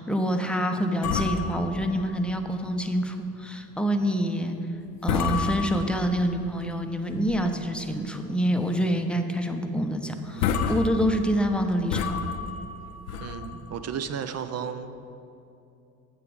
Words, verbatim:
如果他会比较介意的话，我觉得你们肯定要沟通清楚。包括你，呃，分手掉的那个女朋友，你们你也要解释清楚。你也，我觉得也应该开诚布公的讲。不过这都是第三方的立场。嗯，我觉得现在双方